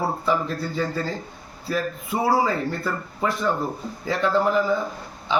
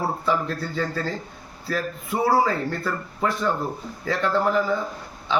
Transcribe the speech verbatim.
तालुक्यातील जनतेने ते सोडू नये. मी तर प्रश्न सांगतो, एखादा मला ना